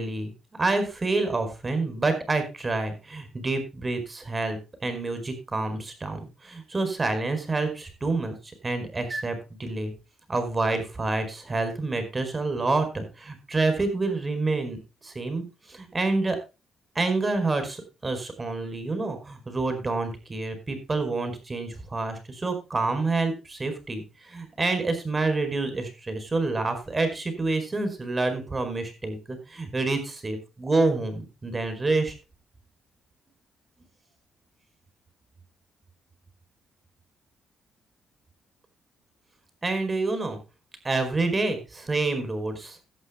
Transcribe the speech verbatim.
I fail often, but I try. Deep breaths help and music calms down. So silence helps too much and accept delay. Avoid fights, health matters a lot. Traffic will remain same and anger hurts us only, you know. Road don't care. People won't change fast. So calm helps safety and a smile reduce stress. So laugh at situations, learn from mistake, reach safe, go home, then rest. And uh, you know, every day same roads.